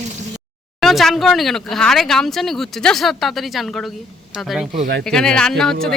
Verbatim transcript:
চান করো নি কেন? ঘাড়ে গামছা নিয়ে ঘুরছে, যা তাড়াতাড়ি চান করো গিয়ে তাড়াতাড়ি। এখানে রান্না হচ্ছে।